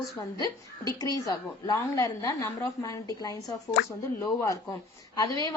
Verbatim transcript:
force வந்து decrease ஆகும். longல இருந்தா number of magnetic lines of force வந்து low ஆ இருக்கும். அதுவே